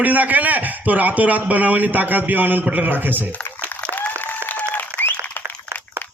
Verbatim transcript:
નાખે ને તો રાતોરાત બનાવવાની તાકાત બી આનંદ પટેલ રાખે છે।